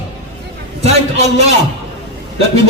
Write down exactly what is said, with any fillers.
Thank Allah that we